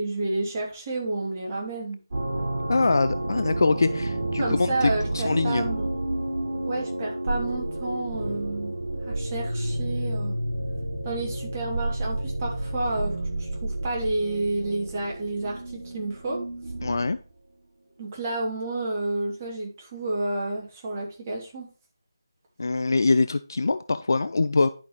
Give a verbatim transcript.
Et je vais les chercher ou on me les ramène. Ah, ah d'accord, ok. Tu Comme commandes ça, tes euh, je courses en perds pas ligne. mon... Ouais, je perds pas mon temps euh, à chercher euh, dans les supermarchés. En plus, parfois, euh, je je trouve pas les, les, a- les articles qu'il me faut. Ouais. Donc là, au moins, euh, tu vois, j'ai tout euh, sur l'application. Hum, Mais il y a des trucs qui manquent parfois, non? Ou pas?